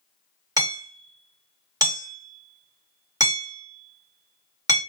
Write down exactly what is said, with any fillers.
(no speech)